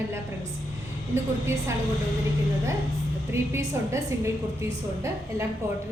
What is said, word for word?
അല്ല ഫ്രണ്ട്സ്, ഇന്ന് കുർത്തീസാണ് കൊണ്ടുവന്നിരിക്കുന്നത്. ത്രീ പീസ് ഉണ്ട്, സിംഗിൾ കുർത്തീസും ഉണ്ട്. എല്ലാം കോട്ടൺ